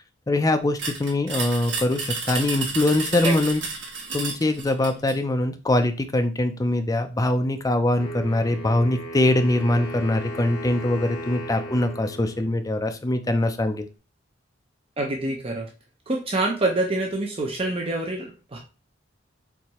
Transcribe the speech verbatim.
तर ह्या गोष्टी तुम्ही अ, करू शकता आणि इन्फ्लुएन्सर म्हणून तुमची एक जबाबदारी म्हणून क्वालिटी कंटेंट तुम्ही द्या. भावनिक आवाहन करणारे, भावनिक तेढ निर्माण करणारे कंटेंट वगैरे तुम्ही टाकू नका सोशल मीडियावर असं मी त्यांना सांगेन. अगदी खरं. खूप छान पद्धतीने तुम्ही सोशल मीडियावरील